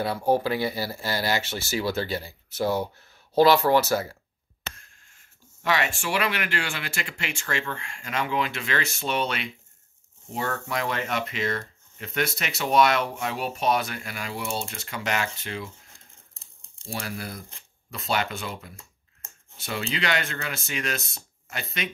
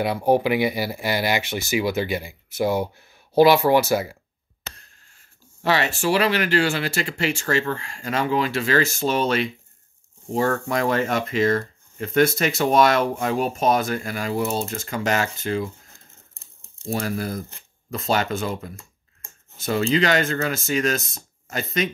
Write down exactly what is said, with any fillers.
that I'm opening it and, and actually see what they're getting. So hold on for one second. All right, so what I'm going to do is I'm going to take a paint scraper and I'm going to very slowly work my way up here. If this takes a while, I will pause it and I will just come back to when the, the flap is open. So you guys are going to see this, I think,